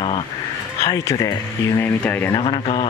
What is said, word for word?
廃墟で有名みたいで、なかなか